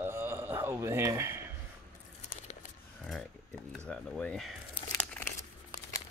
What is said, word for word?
uh, over here. All right, get these out of the way.